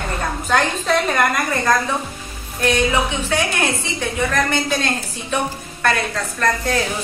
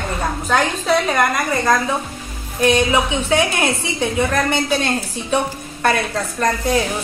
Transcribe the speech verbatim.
agregamos. Ahí ustedes le van agregando eh, lo que ustedes necesiten. Yo realmente necesito para el trasplante de dos